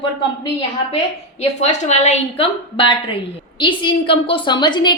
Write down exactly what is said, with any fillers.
और कंपनी यहाँ पे ये फर्स्ट वाला इनकम बांट रही है। इस इनकम को समझने